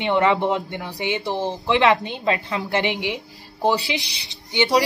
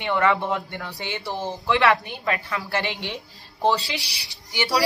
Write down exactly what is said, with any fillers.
नहीं हो रहा बहुत दिनों से, तो कोई बात नहीं, बट हम करेंगे कोशिश। ये थोड़ी